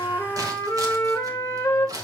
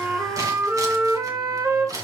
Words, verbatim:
(no speech)